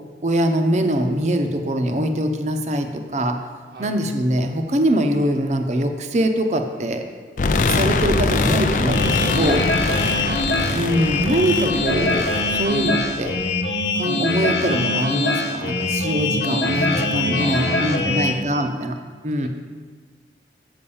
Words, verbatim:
親の目の見えるところに置いておきなさいとか、なんでしょうね、他にもいろいろなんか抑制とかってされてる方も多いと思うんですけど、うん、何かこう、そういうのってかん思い当たるものありますか？なんか使用時間は何時間未満なんじゃないかみたいな。うん。